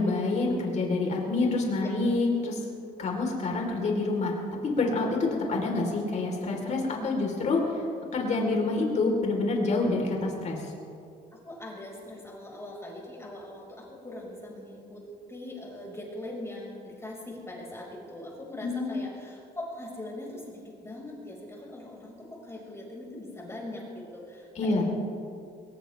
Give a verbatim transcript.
Nyobain kerja dari admin terus naik, terus kamu sekarang kerja di rumah. Tapi burnout itu tetap ada nggak sih? Kayak stres-stres atau justru kerjaan di rumah itu bener-bener jauh dari kata stres? Aku ada stres awal-awal Kak, jadi awal-awal tuh aku kurang bisa mengikuti, eee, guideline yang dikasih pada saat itu. Aku merasa Mmm. kayak, kok penghasilannya tuh sedikit banget ya, sedangkan orang-orang tuh kok kayak kelihatannya tuh bisa banyak gitu. Kayak Iya.